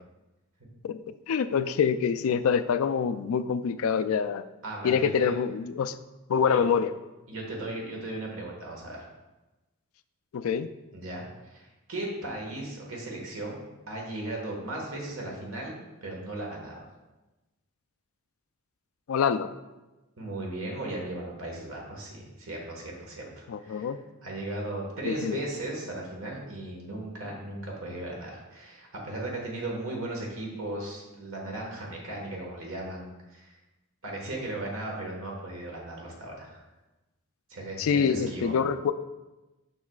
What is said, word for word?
Ok, ok, sí, está, está como muy complicado ya. A Tienes que ver, tener muy, o sea, muy buena memoria. yo te doy, yo te doy una pregunta, vamos a ver. Ok. ¿Ya? ¿Qué país o qué selección ha llegado más veces a la final, pero no la ha ganado? Holanda. Muy bien, o ya lleva los Países Bajos, sí, cierto, cierto, cierto. Ajá. Ha llegado tres Ujú. veces a la final y nunca, nunca ha podido ganar. A pesar de que ha tenido muy buenos equipos, la naranja mecánica, como le llaman, parecía que lo ganaba, pero no ha podido ganarlo hasta ahora. Se, se, se les Sí, este, yo esquivó. recuerdo.